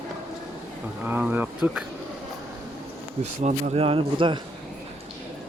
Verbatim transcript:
Aha, yaptık. Müslümanlar yani burada